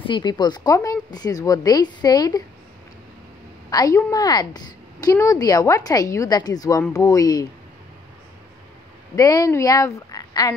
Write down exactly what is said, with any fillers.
See people's comment. This is what they said. Are you mad? Kinuthia, what are you? That is Wambui. Then we have an